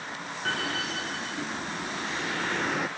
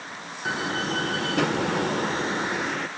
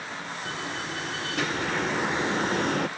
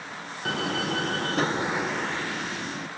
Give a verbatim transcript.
(no speech)